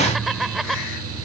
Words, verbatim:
(no speech)